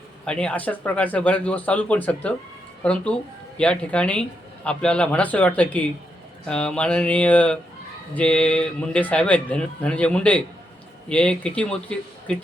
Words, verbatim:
आणि अशाच प्रकारचं बरेच दिवस चालू पण शकतं. परंतु या ठिकाणी आपल्याला म्हणावंसं वाटतं की माननीय जे मुंडे साहेब आहेत, धन धनंजय मुंडे, हे किती मोठी किती